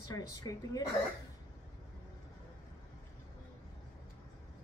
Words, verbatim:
Start scraping it off.